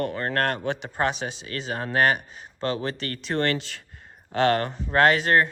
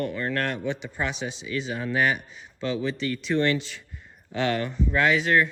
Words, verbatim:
or not, what the process is on that. But with the two inch uh, riser,